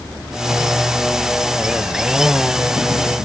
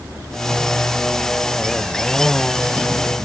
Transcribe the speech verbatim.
(no speech)